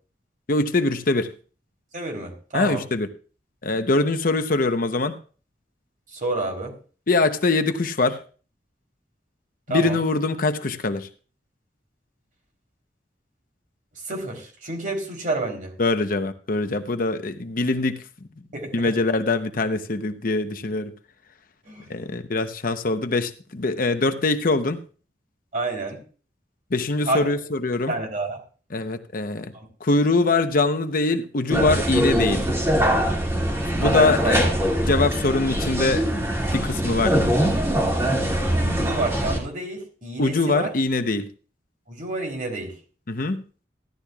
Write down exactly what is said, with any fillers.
Yok, üçte bir, üçte bir. Üçte bir mi? Ha, Tamam. üçte bir. Ee, dördüncü soruyu soruyorum o zaman. Sor abi. Bir ağaçta yedi kuş var. Birini Tamam. vurdum, kaç kuş kalır? Sıfır. Çünkü hepsi uçar bence. Doğru cevap. Doğru cevap. Bu da e, bilindik bilmecelerden bir tanesiydi diye düşünüyorum. Ee, biraz şans oldu. Beş, be, e, dörtte iki oldun. Aynen. Beşinci Abi soruyu bir soruyorum. tane daha. Evet. e, kuyruğu var, canlı değil. Ucu var, iğne değil. Bu da e, cevap sorunun içinde bir kısmı var. Ucu var, canlı değil. Ucu İğnesi var, var. iğne değil. Ucu var, iğne değil. Hı hı.